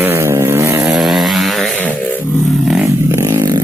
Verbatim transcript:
(no speech)